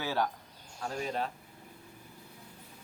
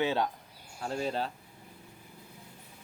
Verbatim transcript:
aloe vera aloe vera